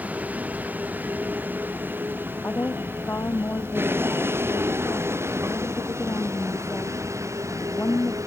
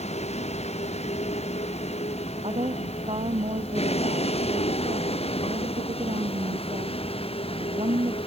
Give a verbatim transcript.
Others far more vivid. One